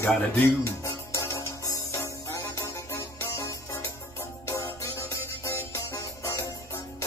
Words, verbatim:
gotta do.